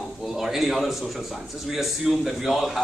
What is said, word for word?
or any other social sciences, we assume that we all have